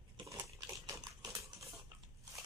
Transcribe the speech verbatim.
(no speech)